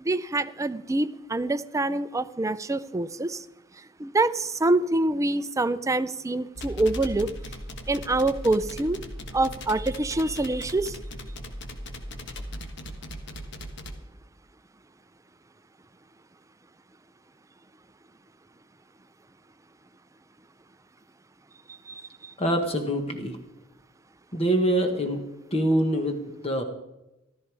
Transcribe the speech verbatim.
They had a deep understanding of natural forces. That's something we sometimes seem to overlook in our pursuit of artificial solutions. Absolutely. They were in tune with the